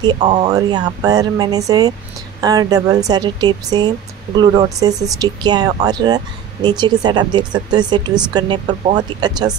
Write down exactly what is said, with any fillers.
थी और यहाँ पर मैंने इसे डबल साइडेड टेप से ग्लू डॉट से इसे स्टिक किया है और नीचे की साइड आप देख सकते हो इसे ट्विस्ट करने पर बहुत ही अच्छा